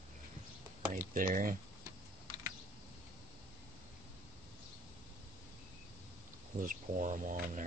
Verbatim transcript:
Right there. We'll just pour them on there.